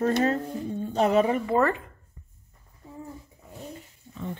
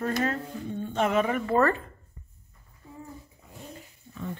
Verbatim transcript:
Uh-huh. Agarra el board. Okay.